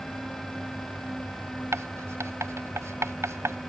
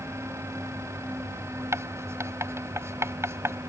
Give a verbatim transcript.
(no speech)